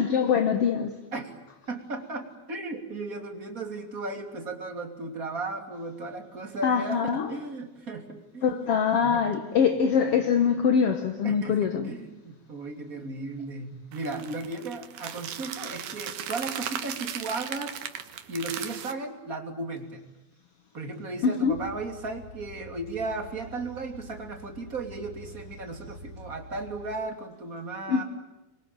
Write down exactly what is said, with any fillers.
Yo, buenos días. Y yo durmiendo así, tú ahí empezando con tu trabajo, con todas las cosas. Ajá, total. E- Eso, eso es muy curioso, eso es muy curioso. Uy, qué terrible. Mira, lo que yo te aconsejo es que todas las cositas que tú hagas y lo que ellos hagan, las documenten. Por ejemplo, le dices a tu papá, oye, ¿sabes que hoy día fui a tal lugar y tú sacas una fotito y ellos te dicen, mira, nosotros fuimos a tal lugar con tu mamá